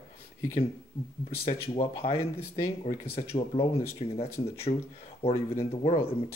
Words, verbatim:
He can set you up high in this thing, or he can set you up low in this string, and that's in the truth or even in the world.